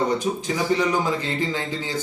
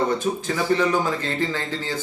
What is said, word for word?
చిన్నపిల్లల్లో మనకి eighteen nineteen years